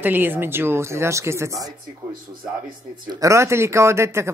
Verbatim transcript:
Roditelji između sljedačke statistici. Roditelji kao dete